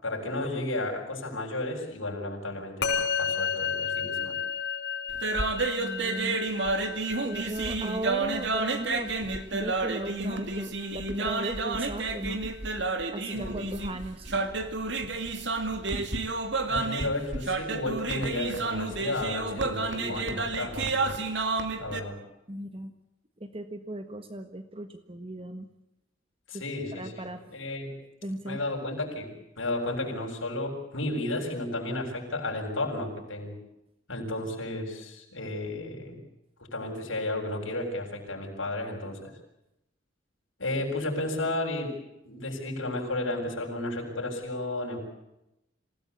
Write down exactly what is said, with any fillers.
para que no llegue a cosas mayores, y bueno, lamentablemente pasó esto el fin de semana. ਤੇਰਾਂ ਦੇ ਉੱਤੇ ਜਿਹੜੀ ਮਾਰਦੀ ਹੁੰਦੀ ਸੀ, ਜਾਣ ਜਾਣ ਕਹਿ ਕੇ ਨਿੱਤ ਲੜਦੀ ਹੁੰਦੀ ਸੀ, ਜਾਣ ਜਾਣ ਕਹਿ ਕੇ ਨਿੱਤ ਲੜਦੀ ਹੁੰਦੀ ਸੀ। ਛੱਡ ਤੁਰ ਗਈ ਸਾਨੂੰ ਦੇਸ਼ ਉਹ ਬਗਾਨੇ, ਛੱਡ ਤੁਰ ਗਈ ਸਾਨੂੰ ਦੇਸ਼ ਉਹ ਬਗਾਨੇ, ਜਿਹੜਾ ਲਿਖਿਆ ਸੀ ਨਾਮ ਇੱਥੇ। Este tipo de cosas destruye tu vida, ¿no? Sí, sí, sí. Eh, me he dado cuenta que me he dado cuenta que no solo mi vida, sino también afecta al entorno que tengo. Entonces, eh, justamente si hay algo que no quiero es que afecte a mis padres, entonces eh, puse a pensar y decidí que lo mejor era empezar con una recuperación,